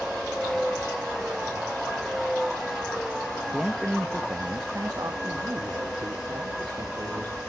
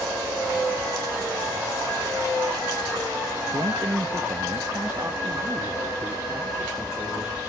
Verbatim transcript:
Joint administration is part of the usual treatment procedure.